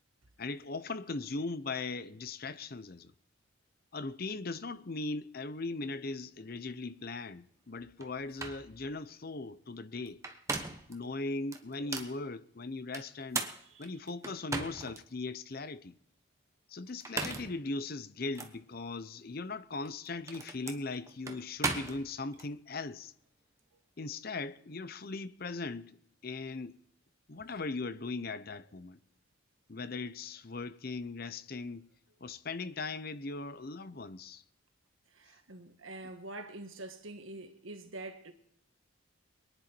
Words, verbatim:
and it often consumed by distractions as well. A routine does not mean every minute is rigidly planned, but it provides a general flow to the day. Knowing when you work, when you rest, and when you focus on yourself creates clarity. So, this clarity reduces guilt because you're not constantly feeling like you should be doing something else. Instead, you're fully present in whatever you are doing at that moment, whether it's working, resting, or spending time with your loved ones. Uh, what interesting i- is that